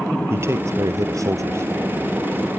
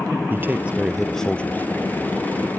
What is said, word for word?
He takes very little soldiers.